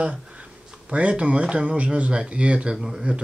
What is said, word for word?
Поэтому это нужно знать. И это, это